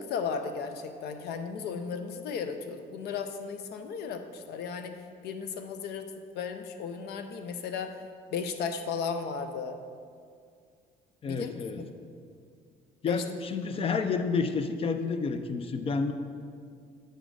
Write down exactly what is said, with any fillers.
da vardı gerçekten. Kendimiz oyunlarımızı da yaratıyorduk. Bunları aslında insanlar yaratmışlar. Yani birinin sana hazır yaratıp verilmiş oyunlar değil. Mesela beş taş falan vardı. Bilir Evet, evet. misin? Ya şimdi mesela her yerin Beşiktaş'ı kendine göre kimisi. Ben